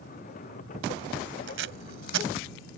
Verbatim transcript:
(no speech)